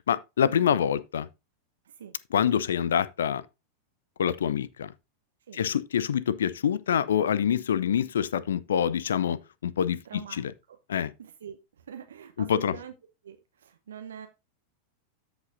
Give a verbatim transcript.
Ma la prima volta, Sì. quando sei andata con la tua amica, ti è Sì. su ti è subito piaciuta o all'inizio l'inizio è stato un po' diciamo, un po' difficile? Traumatico. Eh. Sì, Un po' tra assolutamente sì. Non